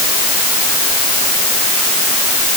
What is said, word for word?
(no speech)